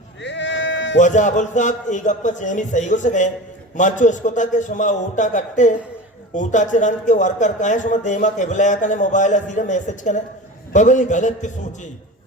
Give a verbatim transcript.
वजाबुल साहब ई गप्प चेमी सही हो सके माचो इसको तक शुमा ऊटा कट्टे ऊटा चिरंत के वर्कर काहे शुमा देमा केबलया कने मोबाइल अजीरे मैसेज कने बबली गलत की सूची